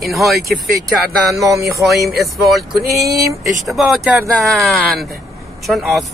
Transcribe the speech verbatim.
اینهایی که فکر کردن ما میخواییم اسفالت کنیم اشتباه کردند، چون آسفالت